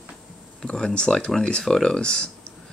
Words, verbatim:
Go ahead and select one of these photos.